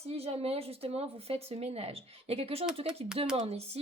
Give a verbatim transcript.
si jamais justement vous faites ce ménage. Il y a quelque chose en tout cas qui demande ici.